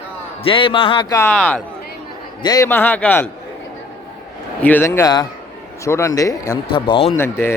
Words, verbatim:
జై మహాకాల్, జై మహాకాల్. ఈ విధంగా చూడండి ఎంత బాగుందంటే